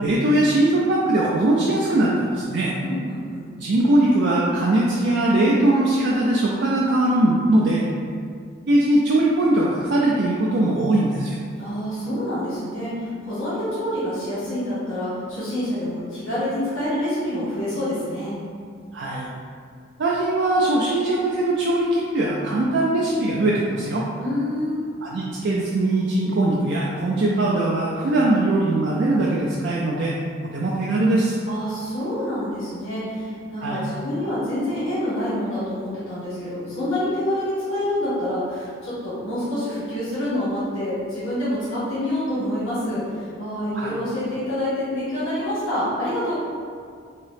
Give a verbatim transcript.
冷凍やシートトラップで保存しやすくなったんですね。人工肉は加熱や冷凍の仕方で食感が変わるので、ページに調理ポイントが書かれていることも多いんですよ。ああ、そうなんですね。保存や調理がしやすいんだったら、初心者でも気軽に使えるレシピも増えそうですね。はい。最近は初心者向けの調理キットや簡単レシピが増えていますよ。うーん。味付け済み人工肉や昆虫パウダーは普段の料理に混ぜるだけで使えるので、とても手軽です。あ、そうなんですね。なんかはい。自分には全然縁のないものだと思ってたんですけど、そんなに手軽に使えるんだったら、ちょっともう少し普及するのを待って、自分でも使ってみようと思います。ああ、いろいろ教えていただいて勉強になりました。ありがとう